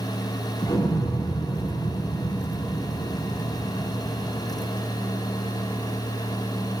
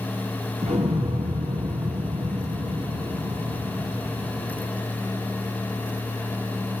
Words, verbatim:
(no speech)